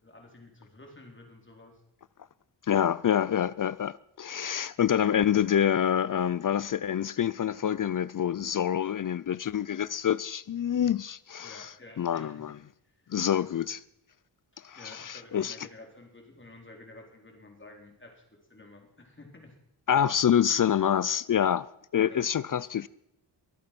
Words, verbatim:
alles irgendwie zu Würfeln wird und sowas. Ja, ja, ja, ja, ja. Und dann am Ende der, ähm, war das der Endscreen von der Folge mit, wo Zorro in den Bildschirm geritzt wird? Sheesh. Ja, ja. Mann, oh Mann. So gut. Ja, ich glaube, in, Ich, in unserer Generation würde man sagen, Absolute Cinema. Absolute Cinemas, ja. Äh, Ja. Ist schon krass, wie